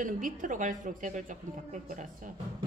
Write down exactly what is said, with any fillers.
밑으로 갈수록 색을 조금 바꿀 거라서